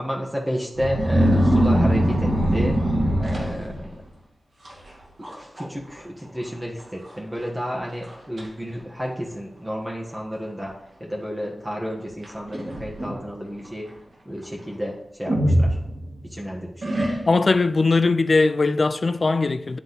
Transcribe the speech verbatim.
Ama mesela beşte e, sular hareket etti. E, küçük titreşimler hissettim. Böyle daha hani günlük herkesin, normal insanların da ya da böyle tarih öncesi insanların da kayıt altına alabileceği şekilde şey yapmışlar, biçimlendirmişler. Ama tabii bunların bir de validasyonu falan gerekirdi.